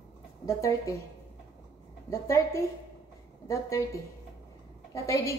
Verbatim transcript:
The thirty. The thirty. The thirty. Tatay, di